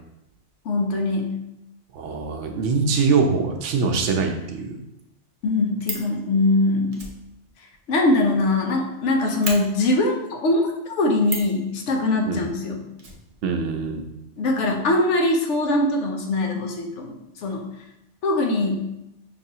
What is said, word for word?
本当に。ああ、認知療法が機能してないっていう。うん、っていうか、うん、なんだろうな、な、なんかその自分の思う通りにしたくなっうん。ちゃうんですよ。うん。だからあんまり相談とかもしないでほしいと思う。その、特に